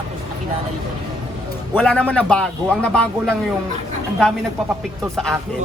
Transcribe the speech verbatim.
Tapos nakilala ito. Wala naman na bago. Ang nabago lang yung ang dami nagpapapicture sa akin.